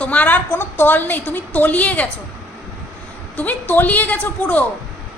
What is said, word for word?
তোমার আর কোনো তল নেই, তুমি তলিয়ে গেছো, তুমি তলিয়ে গেছো পুরো।